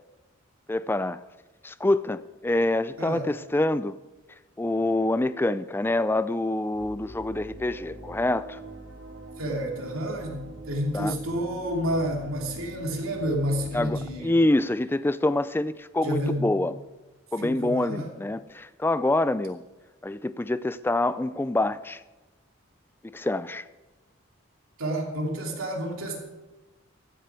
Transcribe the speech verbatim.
Preparar. Escuta, é, a gente estava testando o, a mecânica, né, lá do, do jogo de R P G, correto? Certo, aham. A gente Tá? testou uma, uma cena, se lembra? Uma cena Agora, de, isso, a gente testou uma cena que ficou de muito aven- boa. Ficou bem sim, bom ali, aham. né? Então agora, meu, a gente podia testar um combate. O que que você acha? Tá, vamos testar, vamos testar.